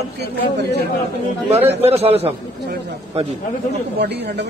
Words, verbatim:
महाराज मेरा साले साहब हाँ जी बॉडी